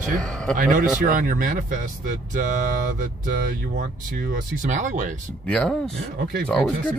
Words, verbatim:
I noticed here on your manifest that uh, that uh, you want to uh, see some alleyways. Yes. Yeah, okay, it's fantastic. Always good.